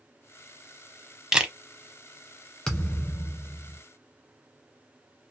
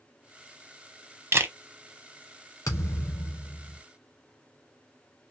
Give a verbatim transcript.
(no speech)